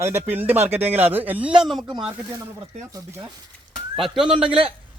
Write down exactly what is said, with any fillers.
അതിൻ്റെ പിണ്ടി മാർക്കറ്റ് ചെയ്യെങ്കിൽ അത് എല്ലാം നമുക്ക് മാർക്കറ്റ് ചെയ്യാൻ നമ്മൾ പ്രത്യേകം ശ്രദ്ധിക്കണം. പറ്റുമെന്നുണ്ടെങ്കിൽ